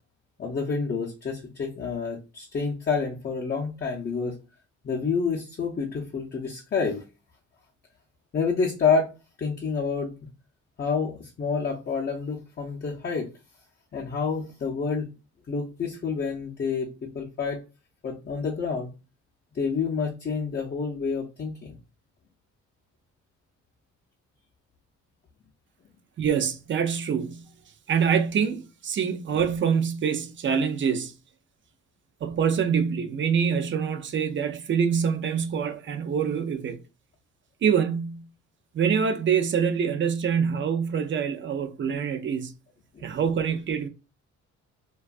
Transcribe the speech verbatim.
of the windows just to check, uh, staying silent for a long time because the view is so beautiful to describe. Maybe they start thinking about how small our problem look from the height and how the world look peaceful when the people fight for, on the ground. The view must change the whole way of thinking. Yes, that's true. And I think seeing Earth from space challenges a person deeply. Many astronauts say that feeling sometimes called an overview effect. Even whenever they suddenly understand how fragile our planet is and how connected